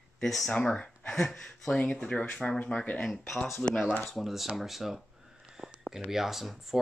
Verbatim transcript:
this summer, playing at the Desroches Farmers Market, and possibly my last one of the summer, so gonna be awesome. Four